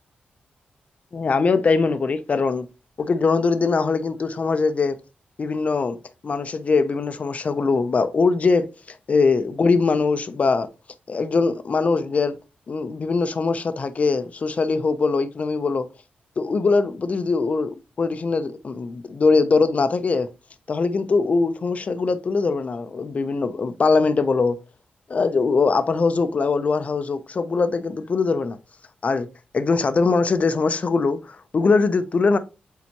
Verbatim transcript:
হ্যাঁ, আমিও তাই মনে করি, কারণ ওকে জনদরিদ্র না হলে কিন্তু সমাজে যে বিভিন্ন মানুষের যে বিভিন্ন সমস্যাগুলো, বা ওর যে এ, গরিব মানুষ বা একজন মানুষ যার উম, বিভিন্ন সমস্যা থাকে, সোশ্যালি হোক বলো, ইকোনমি বলো, তো ওইগুলোর প্রতি যদি ওর পলিটিশিয়ানের দরদ না থাকে, তাহলে কিন্তু ও সমস্যাগুলো তুলে ধরবে না বিভিন্ন পার্লামেন্টে বলো, আপার হাউস হোক লোয়ার হাউস হোক, সবগুলাতে কিন্তু তুলে ধরবে না। আর একজন সাধারণ মানুষের যে সমস্যাগুলো, ওইগুলো যদি তুলে না